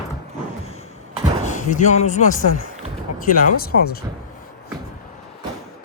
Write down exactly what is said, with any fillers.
Videoni uzmasdan olib kelamiz hozir.